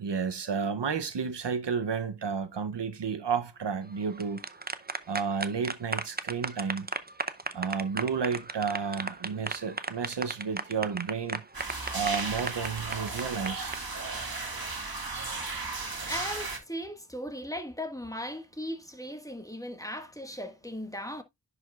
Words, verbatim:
Yes, uh, my sleep cycle went uh, completely off track due to uh, late night screen time. Uh, blue light uh, mess- messes with your brain uh, more than you realize. And same story, like the mind keeps racing even after shutting down.